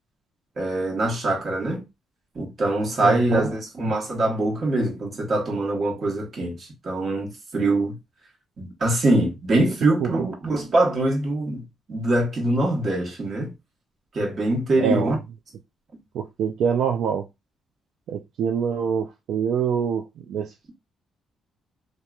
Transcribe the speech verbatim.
é, na chácara, né? Então sai às vezes fumaça da boca mesmo, quando você tá tomando alguma coisa quente. Então é um frio, assim, bem frio para os padrões do, daqui do Nordeste, né? Que é bem É, interior. porque que é normal. Aqui no frio, nesse